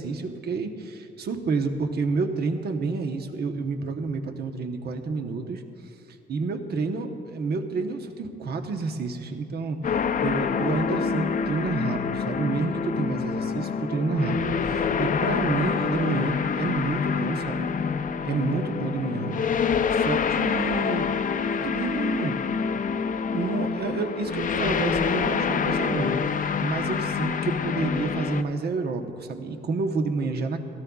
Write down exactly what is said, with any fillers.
exercício, eu fiquei surpreso, porque meu treino também é isso. Eu, eu me programei para ter um treino de quarenta minutos, e meu treino, meu treino eu só tenho quatro exercícios, então eu ainda assim treino rápido, sabe? Mesmo que tu tenha mais exercício, tu treina rápido. E pra mim, de manhã, é muito bom, sabe? É muito bom de manhã. Só que, não, é, isso que eu te falo, mas eu sinto que eu poderia fazer mais aeróbico, sabe? E como eu vou de manhã já na